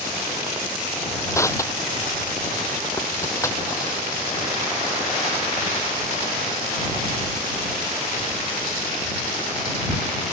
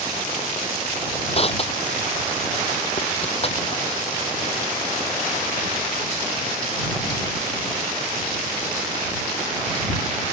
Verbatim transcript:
(no speech)